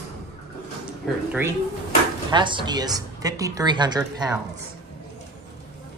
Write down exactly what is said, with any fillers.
Here, three. Capacity is fifty-three hundred pounds.